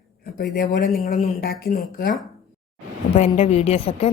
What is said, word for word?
അപ്പോൾ ഇതേപോലെ നിങ്ങളൊന്ന് ഉണ്ടാക്കി നോക്കുക. അപ്പോൾ എൻ്റെ വീഡിയോസൊക്കെ